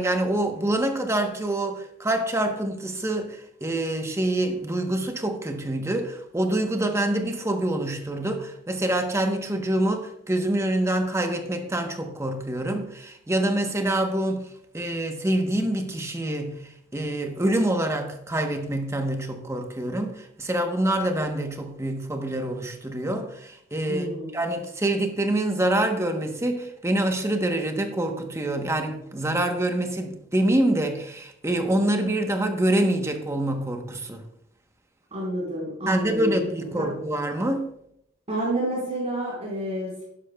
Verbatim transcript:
Yani o bulana kadar ki o kalp çarpıntısı e, şeyi duygusu çok kötüydü. O duygu da bende bir fobi oluşturdu. Mesela kendi çocuğumu gözümün önünden kaybetmekten çok korkuyorum. Ya da mesela bu e, sevdiğim bir kişiyi e, ölüm olarak kaybetmekten de çok korkuyorum. Mesela bunlar da bende çok büyük fobiler oluşturuyor. E, Hmm. Yani sevdiklerimin zarar görmesi beni aşırı derecede korkutuyor. Yani zarar görmesi demeyeyim de e, onları bir daha göremeyecek olma korkusu. Anladım, Sende böyle anladım. bir korku var mı? Ben de mesela e,